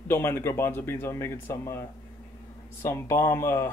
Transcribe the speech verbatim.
Don't mind the garbanzo beans. I'm making some uh, some bomb uh,